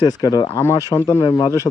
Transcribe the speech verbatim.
তেজ কাটার। আমার সন্তানের মাদ্রাসা